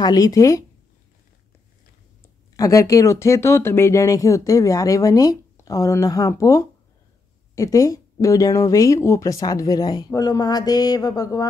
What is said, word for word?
ख़ाली थिए। अगरि केरु उथे थो त ॿिए ॼणे खे उते विहारे वञे और उन खां पोइ हिते ॿियो ॼणो वेही उहो प्रसाद विराए। बोलो महादेव भगवान।